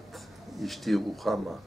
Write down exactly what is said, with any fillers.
אשתי רוחמה,